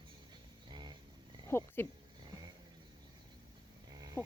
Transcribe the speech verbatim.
หกสิบหก